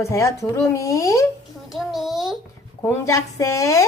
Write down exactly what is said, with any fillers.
보세요. 두루미, 두루미, 공작새,